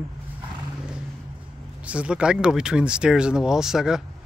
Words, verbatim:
Says, look, I can go between the stairs and the walls, Saga.